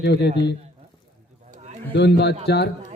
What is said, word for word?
होती दोन बाद चार